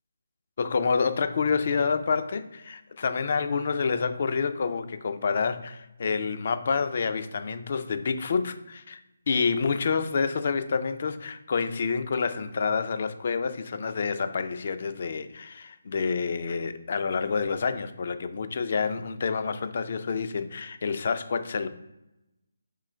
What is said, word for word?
O como otra curiosidad aparte, también a algunos se les ha ocurrido como que comparar el mapa de avistamientos de Bigfoot y muchos de esos avistamientos coinciden con las entradas a las cuevas y zonas de desapariciones de, de a lo largo de los años, por lo que muchos ya en un tema más fantasioso dicen el Sasquatch